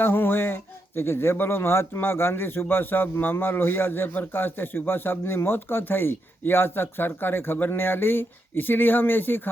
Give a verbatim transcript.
हूँ है कि जे बोलो महात्मा गांधी सुभाष साहब मामा लोहिया जयप्रकाश थे सुभाष साहब की मौत का थी ये आज तक सरकारें खबर नहीं आली, इसीलिए हम ऐसी